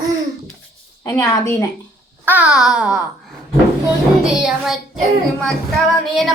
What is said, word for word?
ഇനി ആദീനെ ആ മക്കളെ നീ